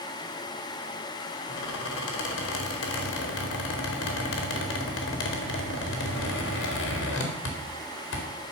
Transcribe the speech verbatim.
(no speech)